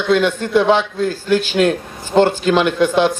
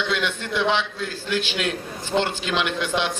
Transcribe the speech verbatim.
i na site ovakvi slični sportski manifestacije.